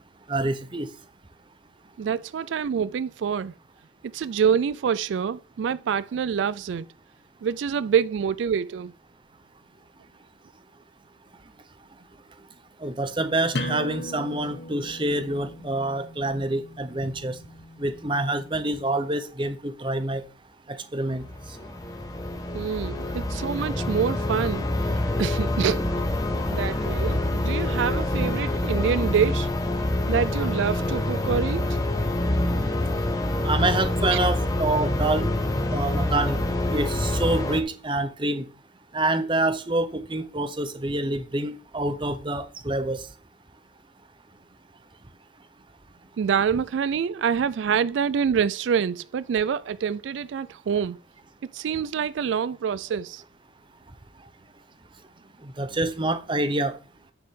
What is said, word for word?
uh, recipes. That's what I'm hoping for. It's a journey for sure. My partner loves it, which is a big motivator. Oh, that's the best having someone to share your uh, culinary adventures with. My husband is always game to try my experiments. Hmm, it's so much more fun that way. Do you have a favorite Indian dish that you love to cook or eat? I'm a hug fan of uh, dal uh, makhani. It's so rich and creamy, and the slow cooking process really bring out of the flavors. Dal makhani, I have had that in restaurants but never attempted it at home. It seems like a long process. That's a smart idea.